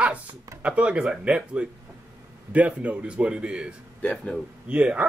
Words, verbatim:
I, I feel like it's a Netflix Death Note is what it is. Death Note. Yeah. I